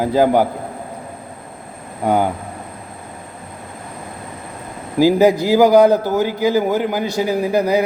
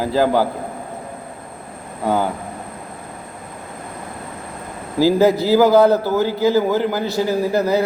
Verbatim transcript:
അഞ്ചാം വാക്ക്. ആ നിന്റെ ജീവകാലത്ത് ഒരിക്കലും ഒരു മനുഷ്യനും നിന്റെ നേരെ